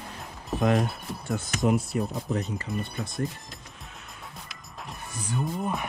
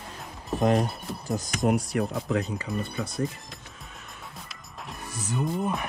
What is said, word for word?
weil das sonst hier auch abbrechen kann, das Plastik. So,